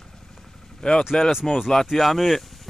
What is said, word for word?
Evo, tlele smo v Zlati jami.